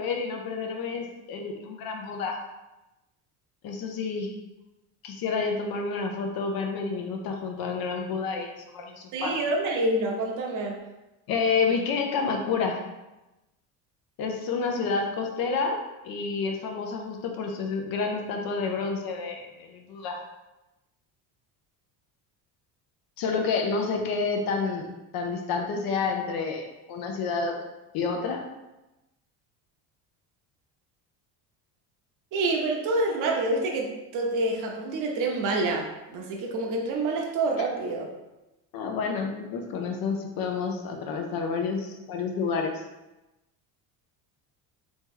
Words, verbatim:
ver y no perderme el, un gran Buda. Eso sí, quisiera yo tomarme una foto, verme diminuta junto al gran Buda y sobarle su pan. Sí, ¿dónde libro? Contame. Eh, vi que en Kamakura. Es una ciudad costera y es famosa justo por su gran estatua de bronce de, de Buda. Solo que no sé qué tan, tan distante sea entre una ciudad y otra. Sí, pero todo es rápido. Viste que eh, Japón tiene tren bala. Así que como que el tren bala es todo rápido. Ah, bueno, pues con eso sí podemos atravesar varios, varios lugares.